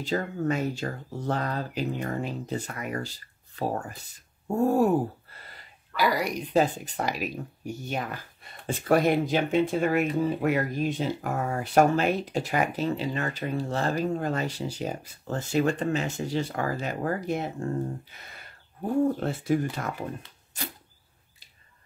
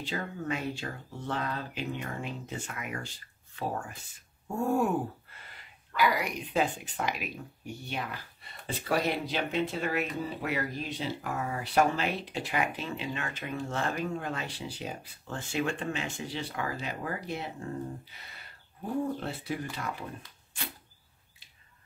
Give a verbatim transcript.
Major, major love and yearning desires for us. Ooh, Aries, that's exciting. Yeah. Let's go ahead and jump into the reading. We are using our soulmate, attracting and nurturing loving relationships. Let's see what the messages are that we're getting. Ooh, let's do the top one.